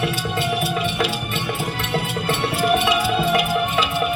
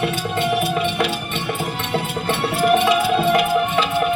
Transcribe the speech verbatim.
(no speech)